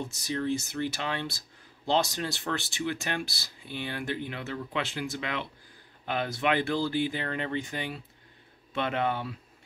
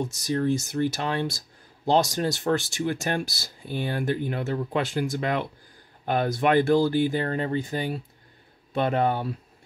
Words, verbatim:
Series three times, lost in his first two attempts, and you know there were questions about uh, his viability there and everything. But um,